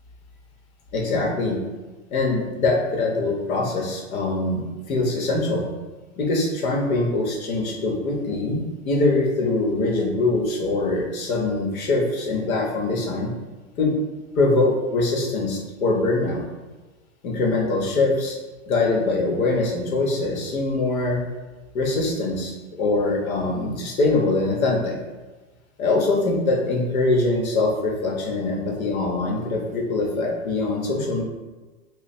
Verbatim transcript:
Exactly. And that gradual process um, feels essential because trying to impose change too quickly, either through rigid rules or sudden shifts in platform design, could provoke resistance or burnout. Incremental shifts, guided by awareness and choices, seem more resistance or um, sustainable and authentic. I also think that encouraging self reflection and empathy online could have ripple effect beyond social